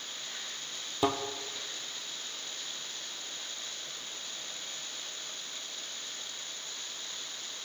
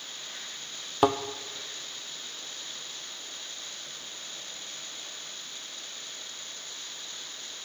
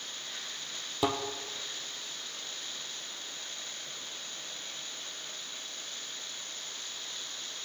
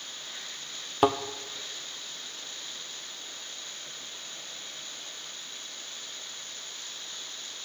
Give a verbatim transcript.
(no speech)